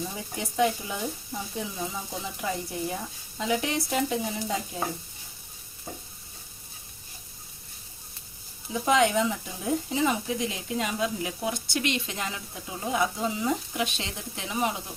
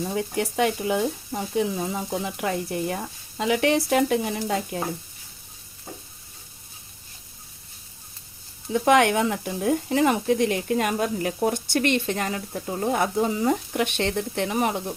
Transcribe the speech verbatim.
വ്യത്യസ്തമായിട്ടുള്ളത് നമുക്ക് ഇന്നും നമുക്കൊന്ന് ട്രൈ ചെയ്യാം. നല്ല ടേസ്റ്റാണ് ഇങ്ങനെ ഉണ്ടാക്കിയാലും. ഇതിപ്പോൾ ആയി വന്നിട്ടുണ്ട്. ഇനി നമുക്ക് ഇതിലേക്ക് ഞാൻ പറഞ്ഞില്ലേ കുറച്ച് ബീഫ് ഞാൻ എടുത്തിട്ടുള്ളൂ, അതൊന്ന് ക്രഷ് ചെയ്തെടുത്തേന് മുളക്